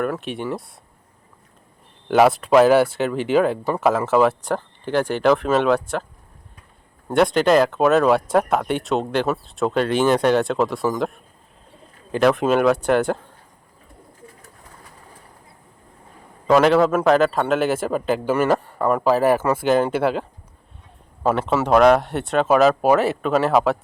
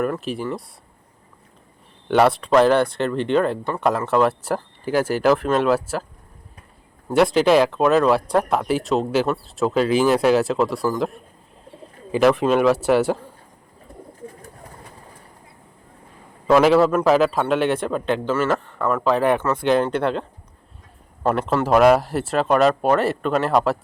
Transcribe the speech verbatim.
পারবেন কী জিনিস। লাস্ট পায়রা আজকের ভিডিওর একদম কালাঙ্কা বাচ্চা, ঠিক আছে, এটাও ফিমেল বাচ্চা। জাস্ট এটা এক পরের বাচ্চা, তাতেই চোখ দেখুন, চোখের রিং এসে গেছে কত সুন্দর। এটাও ফিমেল বাচ্চা আছে। তো অনেকে ভাববেন পায়রা ঠান্ডা লেগেছে, বাট একদমই না। আমার পায়রা এক মাস গ্যারেন্টি থাকে। অনেকক্ষণ ধরা হিচড়া করার পরে একটুখানি হাঁপাচ্ছে।